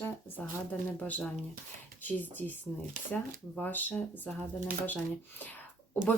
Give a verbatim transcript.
ваше загадане бажання. Чи здійсниться ваше загадане бажання?